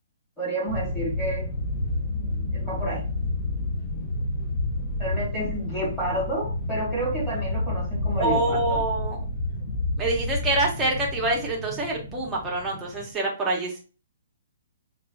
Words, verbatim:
Podríamos decir que va por ahí. Realmente es guepardo, pero creo que también lo conocen como leopardo. Oh, me dijiste que era cerca, te iba a decir entonces el puma, pero no, entonces si era por allí.